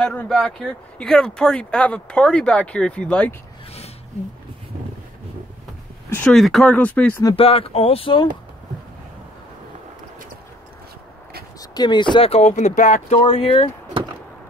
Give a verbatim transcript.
Bedroom back here. You could have a party, have a party back here if you'd like. Show you the cargo space in the back also. Just give me a sec. I'll open the back door here.